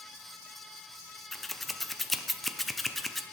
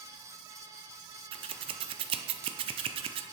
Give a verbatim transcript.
(no speech)